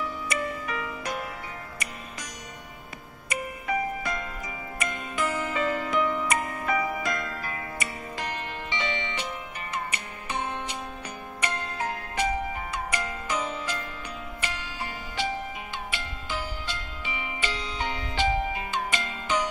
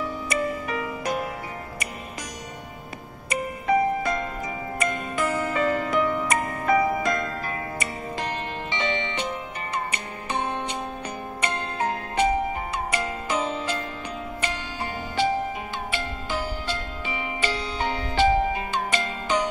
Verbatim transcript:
(no speech)